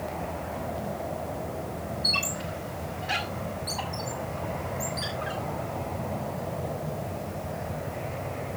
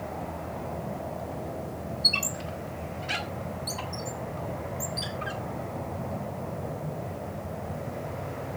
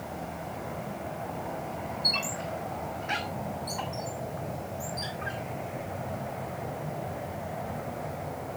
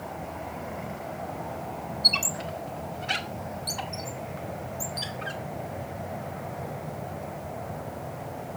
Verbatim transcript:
(no speech)